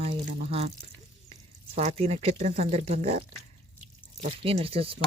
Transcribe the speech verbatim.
నమః. స్వాతి నక్షత్రం సందర్భంగా లక్ష్మీ నరసింహస్వామి